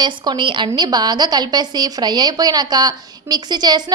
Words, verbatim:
వేసుకొని అన్నీ బాగా కలిపేసి ఫ్రై అయిపోయినాక మిక్సీ చేసిన